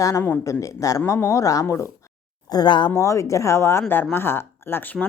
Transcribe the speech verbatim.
ఉంటుంది. ధర్మము రాముడు. రామో విగ్రహవాన్ ధర్మ. లక్ష్మణ్